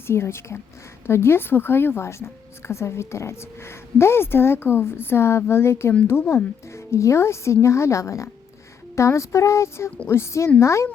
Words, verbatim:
зірочки. Тоді слухай уважно, сказав вітерець. Десь далеко за великим дубом є осіння галявина. Там збираються усі найм